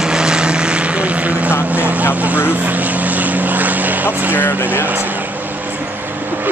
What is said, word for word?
Going through the cockpit, out the roof. Helps with your aerodynamics.